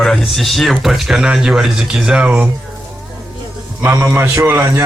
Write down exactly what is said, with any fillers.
warahisishie upatikanaji wa riziki zao. Mama Mashola